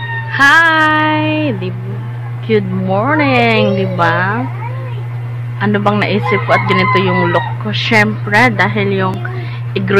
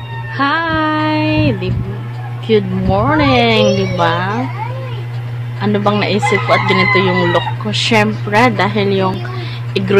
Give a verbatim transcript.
Hi! Good morning, diba? Ano bang naisip ko at ganito yung look ko? Syempre, dahil yung